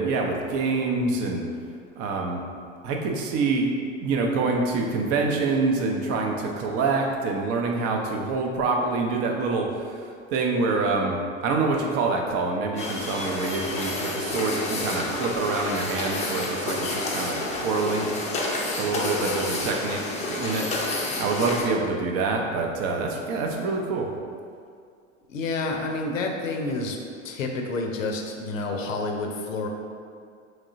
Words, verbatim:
Yeah, with games and um, I could see, you know, going to conventions and trying to collect and learning how to hold properly and do that little thing where, um, I don't know what you call that, Colin. Maybe you can tell me where you use the sword that you kind of flip it around in your hand so it looks like it's kind of twirling. A little bit of a technique in it. I would love to be able to do that, but uh, that's, yeah, that's really cool. Yeah, I mean, that thing is typically just, you know, Hollywood floor